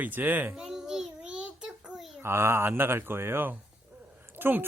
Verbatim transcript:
이제 아, 안 나갈 거예요? 좀